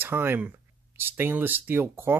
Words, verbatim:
time stainless steel coffee